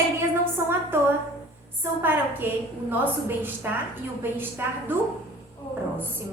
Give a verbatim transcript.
alegrias não são à toa. São para o quê? O nosso bem-estar e o bem-estar do próximo.